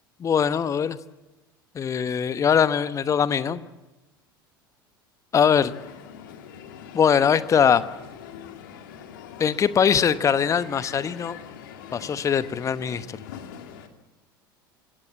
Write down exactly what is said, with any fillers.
Bueno, a ver. Eh, y ahora me, me toca a mí, ¿no? A ver. Bueno, esta. ¿En qué país el cardenal Mazarino pasó a ser el primer ministro?